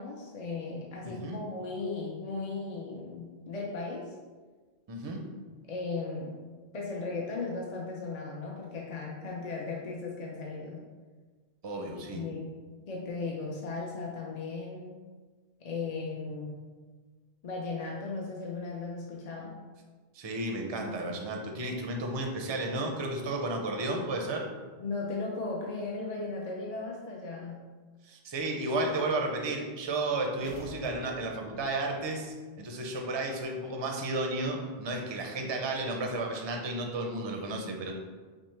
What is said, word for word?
eh, así Ujú, como muy, muy del país. ujú. Em, pues el reggaetón es bastante sonado, ¿no? Porque acá cantidad de artistas que han salido. Obvio, sí. Eh, ¿qué te digo? Salsa también. em, Vallenato, no sé si alguna vez lo has escuchado. Sí, me encanta el vallenato. Tiene instrumentos muy especiales, ¿no? Creo que se toca con acordeón, ¿puede ser? No te lo puedo creer, el vallenato ha llegado hasta allá. Sí, igual te vuelvo a repetir, yo estudié música en, una, en la Facultad de Artes, entonces yo por ahí soy un poco más idóneo, no es que la gente acá le nombrase el vallenato y no todo el mundo lo conoce, pero